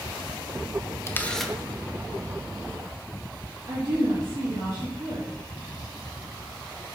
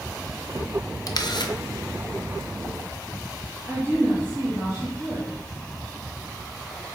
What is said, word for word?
I do not see how she could.